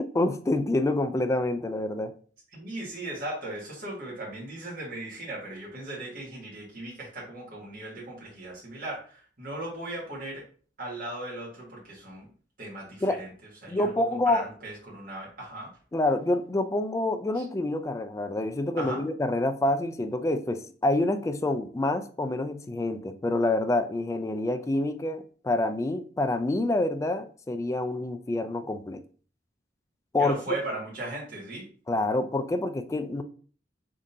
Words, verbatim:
Uf, te entiendo completamente, la verdad. Sí, sí, exacto. Eso es lo que también dicen de medicina, pero yo pensaría que ingeniería química está como que a un nivel de complejidad similar. No lo voy a poner al lado del otro porque son temas Mira, diferentes. O sea, yo yo no puedo comparar un pongo, pez con una ave. Ajá, claro, yo, yo pongo, yo no discrimino carreras, la verdad. Yo siento que no hay una ajá. carrera fácil, siento que pues, hay unas que son más o menos exigentes, pero la verdad, ingeniería química, para mí, para mí, la verdad, sería un infierno completo. Que lo ¿Por qué? fue para mucha gente, ¿sí? Claro, ¿por qué? Porque es que no.